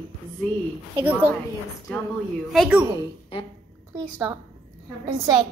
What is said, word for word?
Z. Hey Google. Y, w, hey Google. Please stop and say